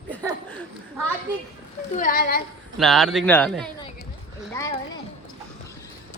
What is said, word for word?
હાર્દિક તું હાલ ના હાર્દિક ના હાલે